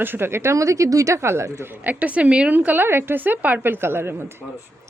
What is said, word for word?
বারোশো টাকা। এটার মধ্যে কি দুইটা কালার, একটা হচ্ছে মেরুন কালার, একটা হচ্ছে পার্পল কালারের মধ্যে।